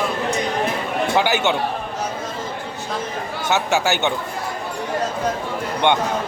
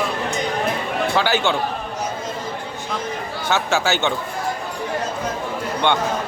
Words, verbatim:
ছটাই করো, সাতটা তাই করো, বাহ।